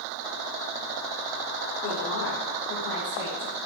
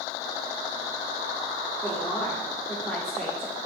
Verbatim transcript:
They are, replied Straight.